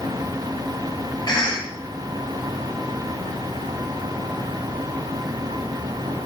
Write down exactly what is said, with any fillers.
(no speech)